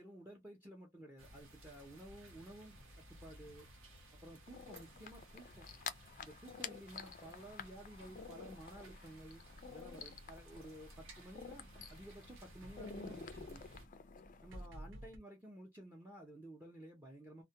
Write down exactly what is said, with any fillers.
வெறும் உடற்பயிற்சியில மட்டும் கிடையாது. அதுக்கு த உணவும் உணவும் கட்டுப்பாடு, அப்புறம் தூக்கம், முக்கியமா தூக்கம். இந்த தூக்கம் இல்லைன்னா பல வியாதிகள், பல மன அழுத்தங்கள் இதெல்லாம் வரும். அ- ஒரு பத்து மணி நேரம், அதிகபட்சம் பத்து மணி நேரம் தூக்கம் முழிச்சிருக்கணும். நம்ம அன்டைம் வரைக்கும் முழிச்சிருந்தோம்னா அது வந்து உடல்நிலையை பயங்கரமா